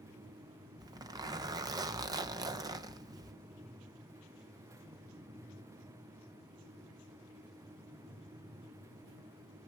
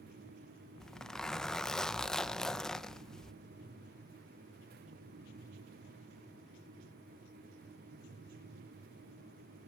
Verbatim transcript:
(no speech)